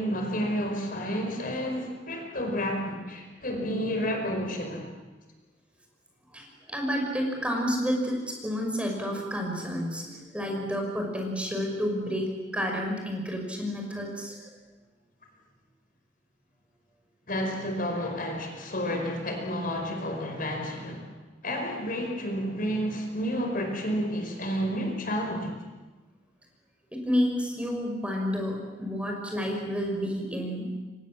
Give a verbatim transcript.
material science and cryptography could be revolutionary. Yeah, but it comes with its own set of concerns, like the potential to break current encryption methods. That's the double edged sword of technological advancement. Every breakthrough brings new opportunities and new challenges. It makes you wonder what life will be in